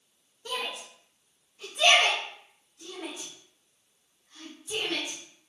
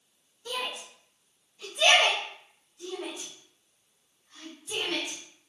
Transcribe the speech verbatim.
Damn it! Damn it! Damn it! Damn it!